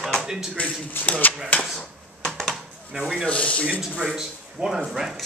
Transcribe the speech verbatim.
uh, integrating two over x. Now we know that if we integrate one over x,